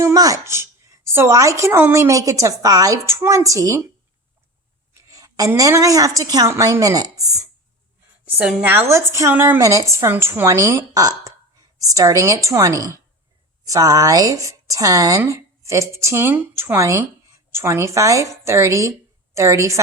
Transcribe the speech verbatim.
too much. So I can only make it to five twenty, and then I have to count my minutes. So now let's count our minutes from twenty up, starting at twenty. five, ten, fifteen, twenty, twenty-five, thirty, thirty-five.